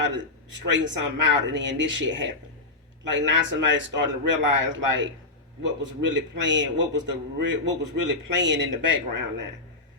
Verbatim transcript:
to straighten something out, and then this shit happened. Like now somebody's starting to realize like what was really playing, what was the re what was really playing in the background now.